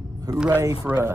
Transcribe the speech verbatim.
Hooray for us.